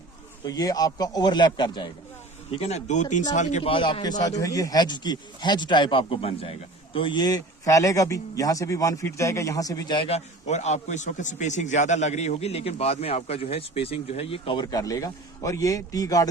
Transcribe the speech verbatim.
तो ये आपका ओवरलैप कर जाएगा, ठीक है ना। दो तीन साल के बाद आपके साथ जो है ये हैज की हैज टाइप आपको बन जाएगा। तो ये फैलेगा भी, यहाँ से भी वन फीट जाएगा, यहाँ से भी जाएगा, और आपको इस वक्त स्पेसिंग ज्यादा लग रही होगी, लेकिन बाद में आपका जो है स्पेसिंग जो है ये कवर कर लेगा। और ये टी गार्डन